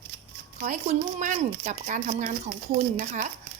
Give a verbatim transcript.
ขอให้คุณมุ่งมั่นกับการทำงานของคุณนะคะ